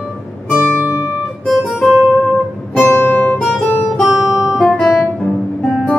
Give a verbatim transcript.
(no speech)